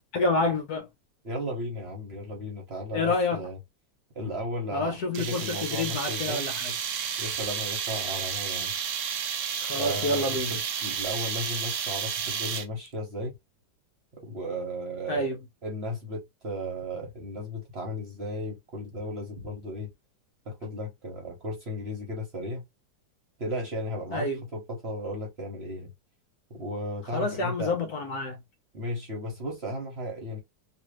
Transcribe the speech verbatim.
حاجه معاك بقى. يلا بينا يا عم، يلا بينا، تعالى ايه بس. رايك؟ الأول خلاص شوف لي أبتدي في فرصه الموضوع تدريب معاك المصري كده ده. ولا حاجه. يا سلام يا باشا على عينيا يعني. خلاص يلا آه بينا. بس الأول لازم بس تعرف الدنيا ماشية ازاي، ايوه. والناس بت الناس بتتعامل ازاي بكل ده، ولازم برضو ايه تاخد لك كورس انجليزي كده سريع. متقلقش يعني، هبقى معاك ايوه خطوة بخطوة وأقول لك تعمل ايه يعني. وتعرف خلاص يا عم امتى. ظبط وانا معاك. ماشي، بس بص أهم حاجة يعني